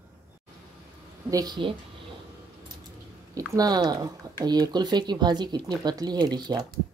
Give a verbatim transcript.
देखिए कितना ये कुल्फ़े की भाजी कितनी पतली है, देखिए आप।